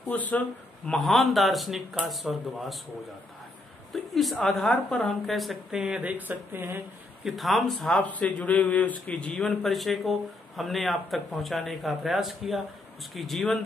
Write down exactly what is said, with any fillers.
उस महान दार्शनिक का स्वर्गवास हो जाता है। तो इस आधार पर हम कह सकते हैं, देख सकते हैं कि थॉमस हॉब्स से जुड़े हुए उसके जीवन परिचय को हमने आप तक पहुंचाने का प्रयास किया। उसकी जीवन